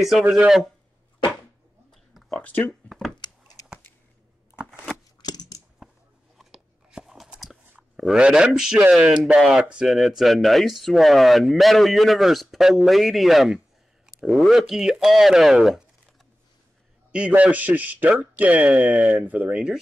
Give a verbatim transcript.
Silver Zero. Box two. Redemption box, and it's a nice one. Metal Universe Palladium. Rookie auto. Igor Shesterkin for the Rangers.